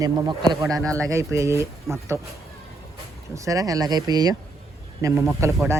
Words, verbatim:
నిమ్మ మొక్కలు కూడా అలాగైపోయాయి మొత్తం. చూసారా ఎలాగైపోయాయో నిమ్మ మొక్కలు కూడా.